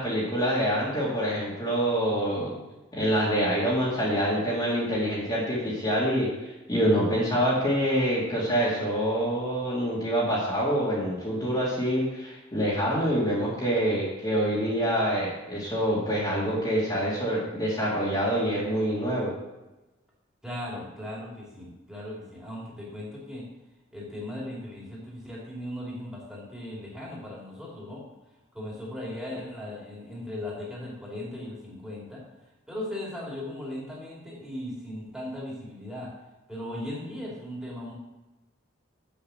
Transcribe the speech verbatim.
películas de antes, o por ejemplo, en las de Iron Man salía el tema de la inteligencia artificial y, y uno pensaba que, que, o sea, eso nunca iba a pasar o en un futuro así lejano y vemos que, que hoy día eh, eso pues algo que se ha deso- desarrollado y es muy nuevo. Claro, claro que sí, claro que sí. Aunque te cuento que el tema de la inteligencia artificial tiene un origen bastante lejano para nosotros, ¿no? Comenzó por allá en la- en- entre las décadas del cuarenta y el cincuenta, pero se desarrolló como lentamente y sin tanta visibilidad. Pero hoy en día es un tema